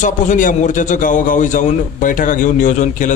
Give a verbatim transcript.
दिवसापासून या मोर्चाचं गावोगावी जाऊन बैठका घेऊन नियोजन केलं